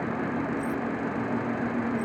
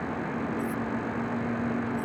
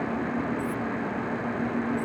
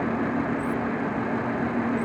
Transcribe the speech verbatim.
(no speech)